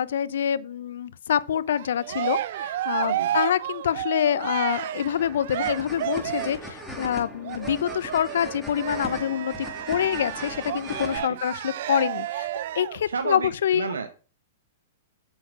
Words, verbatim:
বলা যায় যে উম সাপোর্টার যারা ছিল আ তারা কিন্তু আসলে আ এভাবে বলতো এবং এভাবে বলছে যে আ বিগত সরকার যে পরিমাণ আমাদের উন্নতি করে গেছে সেটা কিন্তু কোন সরকার আসলে করেনি। তো এক্ষেত্রে স্বাভাবিক। অবশ্যই না, না।